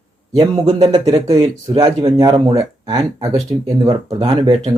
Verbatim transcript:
M മുകുന്ദന്റെ തിരക്കഥയിൽ Suraj Venjaramoodu, an Augustine എന്നിവർ പ്രധാന വേഷങ്ങൾ